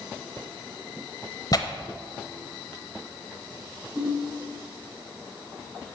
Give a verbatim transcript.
(no speech)